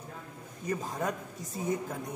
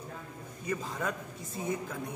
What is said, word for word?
ये भारत किसी एक का नहीं।